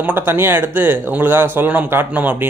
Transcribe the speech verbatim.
மட்டும் தனியாக எடுத்து உங்களுக்காக சொல்லணும் காட்டணும் அப்படின்னு